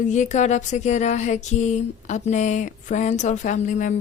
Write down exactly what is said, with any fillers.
ये कार्ड आपसे कह रहा है कि अपने फ्रेंड्स और फैमिली मेम्बर